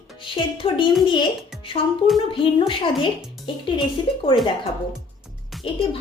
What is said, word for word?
সেদ্ধ ডিম দিয়ে সম্পূর্ণ ভিন্ন স্বাদের একটি রেসিপি করে দেখাবো। এটি